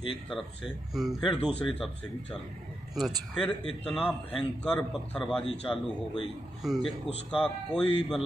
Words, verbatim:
एक तरफ से, फिर दूसरी तरफ से भी चालू हो। अच्छा। फिर इतना भयंकर पत्थरबाजी चालू हो गई कि उसका कोई